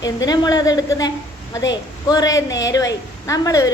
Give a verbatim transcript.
എന്തിനാ മോളെ അത് എടുക്കുന്നേ? അതെ, കുറേ നേരമായി നമ്മൾ ഒരു